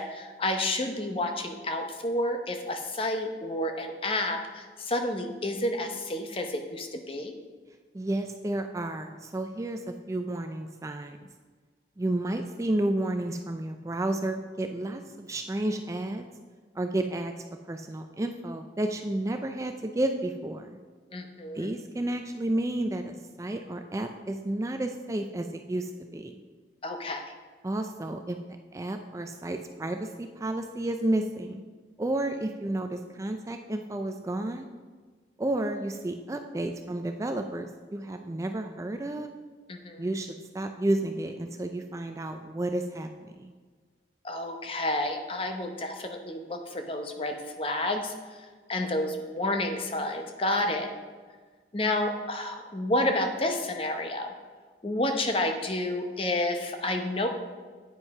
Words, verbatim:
I should be watching out for if a site or an app suddenly isn't as safe as it used to be? Yes, there are. So here's a few warning signs. You might see new warnings from your browser, get lots of strange ads, or get asked for personal info that you never had to give before. Mm-hmm. These can actually mean that a site or app is not as safe as it used to be. Okay. Also, if the app or site's privacy policy is missing, or if you notice contact info is gone, or you see updates from developers you have never heard of, you should stop using it until you find out what is happening. Okay, I will definitely look for those red flags and those warning signs. Got it. Now, what about this scenario? What should I do if I know